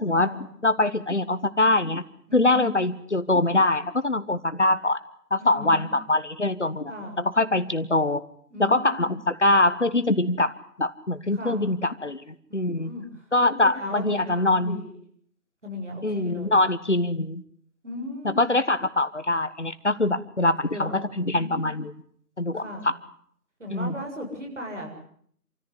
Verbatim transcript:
สมมุติว่าเราไปถึงอย่างโอซาก้าอย่างเงี้ยคืนแรกเราไปเกียวโตไม่ได้เราก็จะนอนโอซาก้าก่อนสักสองวันสามวันอะไรเที่ยวในตัวเมืองแล้วก็ค่อยไปเกียวโตแล้วก็กลับมาโอซาก้าเพื่อที่จะบินกลับแบบเหมือนขึ้นเครื่องบินกลับอะไรอย่างเงี้ยอืมก็จะบางทีอาจจะนอนอืมนอนอีกทีนึงแล้วก็จะได้ฝากกระเป๋าไว้ได้อันเนี้ยก็คือแบบเวลาปั่นเขาก็จะแผนๆประมาณนี้สะดวกค่ะอย่างรอบล่าสุดที่ไปอ่ะ